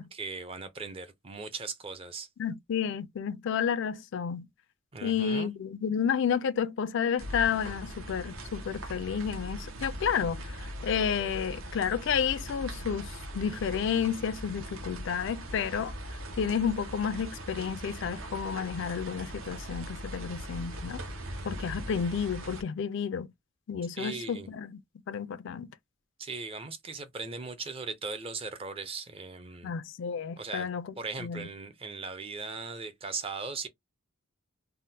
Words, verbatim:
que van a aprender muchas cosas. Así es, tienes toda la razón. Ujú. Y yo me imagino que tu esposa debe estar, bueno, súper, súper feliz en eso. Yo, claro, eh, claro que hay sus, sus diferencias, sus dificultades, pero tienes un poco más de experiencia y sabes cómo manejar alguna situación que se te presente, ¿no? Porque has aprendido, porque has vivido. Y eso es Sí, súper, súper importante. sí, digamos que se aprende mucho sobre todo en los errores. em, Así es, O para sea, no por ejemplo, cometer. en, en la vida de casado,